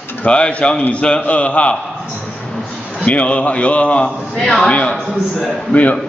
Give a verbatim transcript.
可爱小女生二号，没有二号，有二号吗？没有，没有，没有。